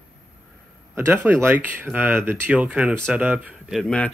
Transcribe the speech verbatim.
I definitely like uh, the teal kind of setup. It matches